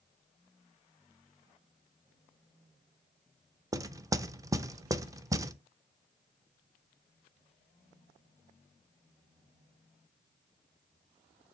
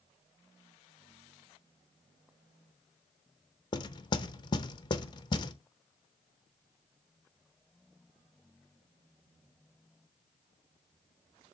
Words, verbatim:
(no speech)